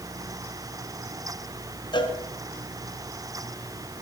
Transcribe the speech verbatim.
(no speech)